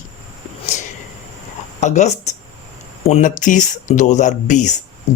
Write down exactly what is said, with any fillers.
अगस्त उनतीस दो हज़ार बीस